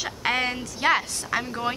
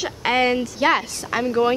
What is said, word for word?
And yes, I'm going